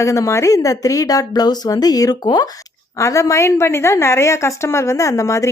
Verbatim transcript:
தகுந்த மாதிரி இந்த த்ரீ டாட் பிளவுஸ் வந்து இருக்கும். அதை மைண்ட் பண்ணி தான் நிறைய கஸ்டமர் வந்து அந்த மாதிரி